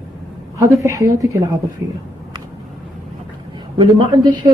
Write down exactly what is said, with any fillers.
هذا في حياتك العاطفية. واللي ما عنده شيء